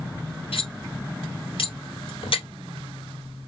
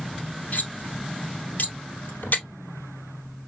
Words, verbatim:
(no speech)